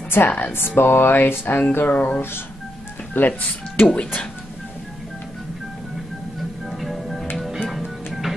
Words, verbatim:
Dance, boys and girls. Let's do it.